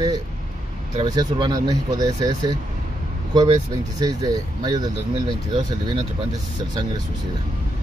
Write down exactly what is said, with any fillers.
Travesías Urbanas México D S S, jueves veintiséis de mayo del dos mil veintidós, el divino entre paréntesis el sangre suicida.